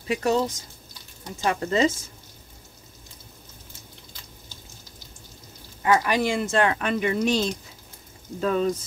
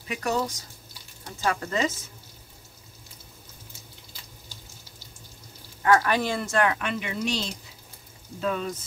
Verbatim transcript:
pickles on top of this. Our onions are underneath those